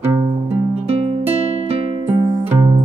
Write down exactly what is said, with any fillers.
(no speech)